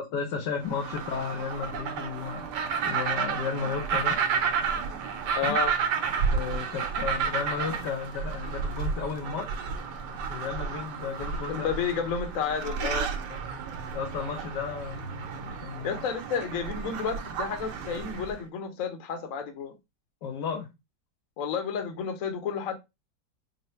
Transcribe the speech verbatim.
Adesso c'è come città Real Madrid Real Madrid اه كانت ريال مدريد جاب الجول في اول الماتش ريال مدريد جاب الجول امبابي جاب لهم التعادل اه اصلا الماتش ده يا اسطى لسه جايبين جول دلوقتي في حاجه تسعين بيقول لك الجول اوف سايد واتحسب عادي جول والله والله بيقول لك الجول اوف سايد وكله حد